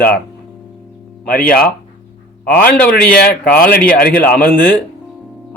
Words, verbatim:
மரியா ஆண்டவருடைய காலடி அருகில் அமர்ந்து